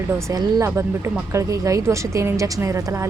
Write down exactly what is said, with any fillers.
dose ಎಲ್ಲ ಬಂದುಬಿಟ್ಟು ಮಕ್ಕಳಿಗೆ ಈಗ ಐದು ವರ್ಷದ ಏನು ಇಂಜೆಕ್ಷನ್ ಇರುತ್ತಲ್ಲ